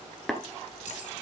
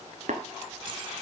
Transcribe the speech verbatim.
(no speech)